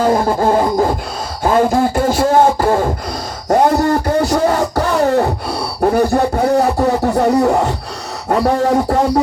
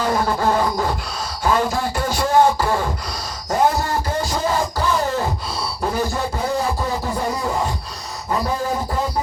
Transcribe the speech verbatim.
Hakikisho yako, hakikisho yako unajua tarehe yako ya kuzaliwa ambayo alikuambia